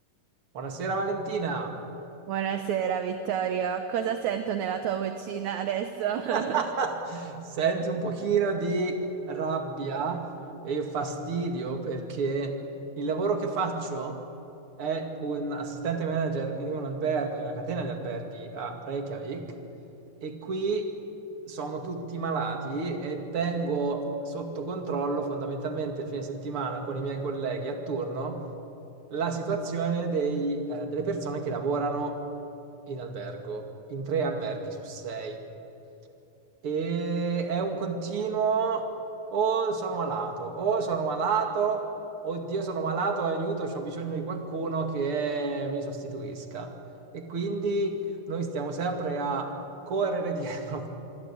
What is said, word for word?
Buonasera Valentina. Buonasera Vittorio, cosa sento nella tua vocina adesso? Senti un pochino di rabbia e fastidio perché il lavoro che faccio è un assistente manager in un albergo, in una catena di alberghi a Reykjavik, e qui sono tutti malati e tengo sotto controllo fondamentalmente il fine settimana con i miei colleghi a turno la situazione dei, eh, delle persone che lavorano in albergo, in tre alberghi su sei, e è un continuo o sono malato, o sono malato, oddio sono malato, aiuto, ho bisogno di qualcuno che mi sostituisca, e quindi noi stiamo sempre a correre dietro